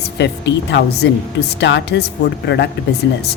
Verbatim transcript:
fifty thousand to start his food product business.